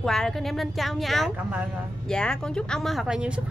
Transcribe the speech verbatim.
quà rồi con đem lên trao nhau. Dạ, cảm ơn. Dạ con chúc ông thật là nhiều sức